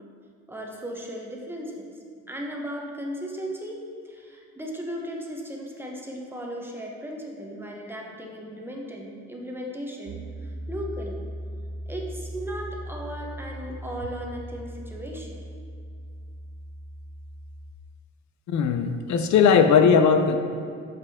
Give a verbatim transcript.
or social differences. And about consistency, distributed systems can still follow shared principles while adapting implemented, implementation locally. It's not all an all or nothing situation. Hmm. Still, I worry about